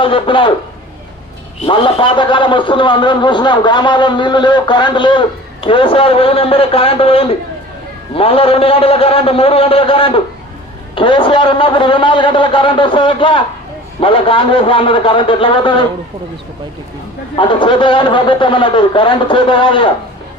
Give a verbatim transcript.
చెప్పినారు. మళ్ళా పాతకాలం వస్తుంది, అందరం చూసినాం. గ్రామాల్లో నీళ్లు లేవు, కరెంటు లేదు. కేసీఆర్ పోయినంబడే కరెంటు పోయింది. మళ్ళా రెండు గంటల కరెంటు, మూడు గంటల కరెంటు. కేసీఆర్ ఉన్నప్పుడు ఇరవై నాలుగు గంటల కరెంటు వస్తుంది. ఎట్లా మళ్ళా కాంగ్రెస్ అన్నది కరెంట్ ఎట్లా పోతుంది? అంటే చేతగాని ప్రభుత్వం అన్నట్టు, కరెంటు చేతగాని.